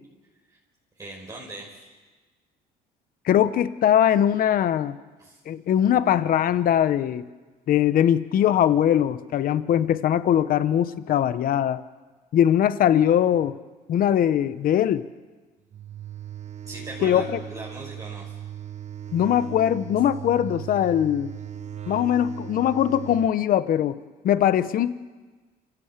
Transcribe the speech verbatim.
¿En dónde? Creo que estaba en una, en en una parranda de, de, de mis tíos abuelos que habían pues empezaron a colocar música variada y en una salió una de, de él, ¿Sí te que yo acuerdas la, pre- la música o no? no me acuerdo, no me acuerdo, o sea, el, más o menos, no me acuerdo cómo iba, pero me pareció un,